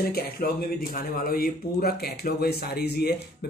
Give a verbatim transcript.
Catalogue में भी दिखाने वाला हूँ। ये पूरा कैटलॉग वाइज साड़ीज ही है, मैं